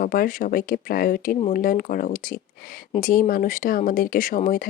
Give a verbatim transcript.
সবার সবাইকে প্রায়োরিটির মূল্যায়ন করা উচিত। যেই মানুষটা আমাদেরকে সময়